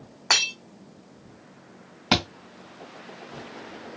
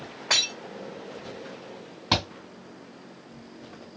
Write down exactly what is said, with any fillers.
(no speech)